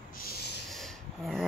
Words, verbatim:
All right.